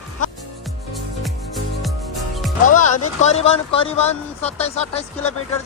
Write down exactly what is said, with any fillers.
बाबा हामी करिबन करिबन सत्ताइस अट्ठाइस किलोमिटर